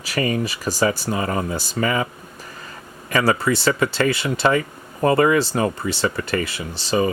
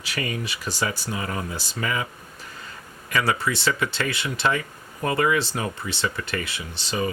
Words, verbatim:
change because that's not on this map. And the precipitation type, well, there is no precipitation, so